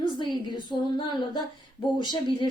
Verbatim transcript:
hızla ilgili sorunlarla da boğuşabilir.